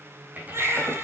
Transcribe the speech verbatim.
(no speech)